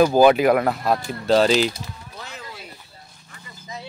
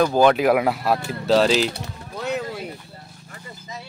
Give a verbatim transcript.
ಬಾಟಿಗಳನ್ನು ಹಾಕಿದ್ದಾರೆ.